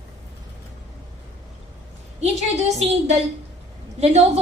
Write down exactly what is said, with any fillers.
Introducing the Lenovo